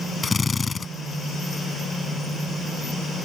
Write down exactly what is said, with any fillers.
(no speech)